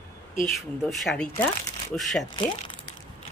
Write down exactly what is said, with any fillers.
এই সুন্দর শাড়িটা ওর সাথে